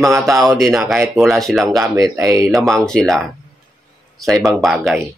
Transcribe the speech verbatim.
Mga tao din na kahit wala silang gamit ay lamang sila sa ibang bagay.